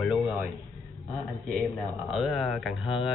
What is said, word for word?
luôn rồi. Đó, anh chị em nào ở Cần Thơ